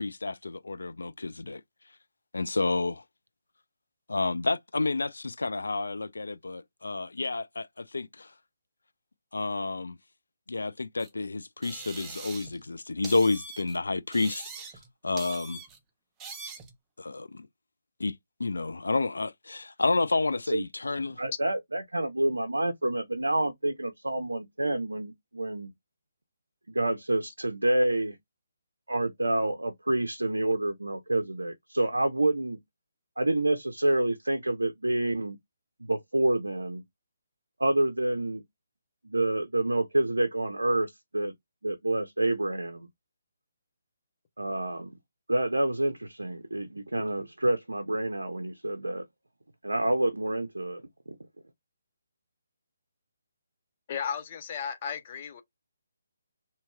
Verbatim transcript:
priest after the order of Melchizedek. And so um, that, I mean, that's just kind of how I look at it. But uh, yeah, I, I think, um, yeah, I think that the, his priesthood has always existed. He's always been the high priest. Um, um, he, you know, I don't, I, I don't know if I want to say eternal. I, that that kind of blew my mind for a minute. But now I'm thinking of Psalm one ten when when God says, "Today art thou a priest in the order of Melchizedek." So I wouldn't, I didn't necessarily think of it being before then, other than the the Melchizedek on earth that that blessed Abraham. Um, that that was interesting. It, you kind of stretched my brain out when you said that, and I'll look more into it. Yeah, I was gonna say I, I agree.